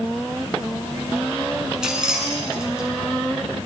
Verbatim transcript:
(no speech)